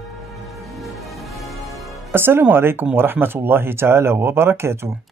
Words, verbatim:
السلام عليكم ورحمة الله تعالى وبركاته.